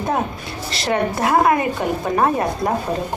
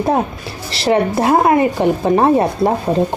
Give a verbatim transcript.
श्रद्धा आणि कल्पना यातला फरक